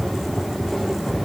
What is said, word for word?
(no speech)